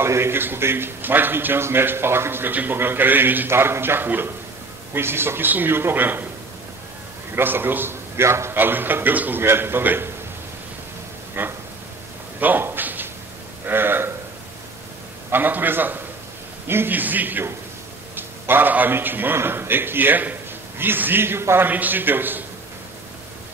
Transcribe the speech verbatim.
falei que eu escutei mais de vinte anos médico falar que eu tinha um problema que era hereditário e não tinha cura. Conheci isso aqui e sumiu o problema. E, graças a Deus, a Deus para os médicos também. Né? Então, é, a natureza invisível para a mente humana é que é visível para a mente de Deus.